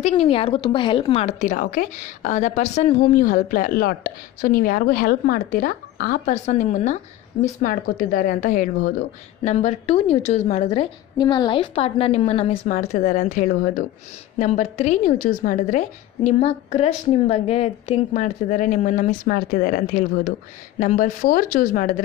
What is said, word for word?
I think ನೀವು ಯಾರಿಗೂ ತುಂಬ ಹೆಲ್ಪ್ ಮಾಡ್ತೀರಾ. Okay, the person whom you help lot. So ನೀವು ಯಾರಿಗೂ ಹೆಲ್ಪ್ ಮಾಡ್ತೀರಾ, ಆ ಪರ್ಸನ್ ನಿಮ್ಮನ್ನು ಮಿಸ್ ಮಾಡ್ಕೋತಿದ್ದಾರೆ ಅಂತ ಹೇಳ್ಬಹುದು. ನಂಬರ್ ಟು ನೀವು ಚೂಸ್ ಮಾಡಿದ್ರೆ ನಿಮ್ಮ ಲೈಫ್ ಪಾರ್ಟ್ನರ್ ನಿಮ್ಮನ್ನು ಮಿಸ್ ಮಾಡ್ತಿದ್ದಾರೆ ಅಂತ ಹೇಳ್ಬಹುದು. ನಂಬರ್ ತ್ರೀ ನೀವು ಚೂಸ್ ಮಾಡಿದ್ರೆ ನಿಮ್ಮ ಕ್ರಶ್ ನಿಮ್ಮ ಬಗ್ಗೆ ಥಿಂಕ್ ಮಾಡ್ತಿದ್ದಾರೆ, ನಿಮ್ಮನ್ನು ಮಿಸ್ ಮಾಡ್ತಿದ್ದಾರೆ ಅಂತ ಹೇಳ್ಬೋದು. ನಂಬರ್ ಫೋರ್ ಚೂಸ್ ಮಾಡಿದ್ರೆ